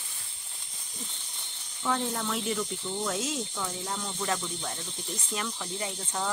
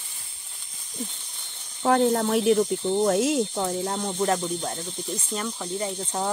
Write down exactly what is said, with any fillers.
करेला मैले रोपेको है, करेला म बुढाबुढी भएर रोपेको स्याम फलिरहेको छ।